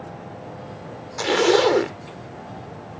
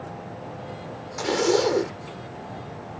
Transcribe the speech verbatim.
(no speech)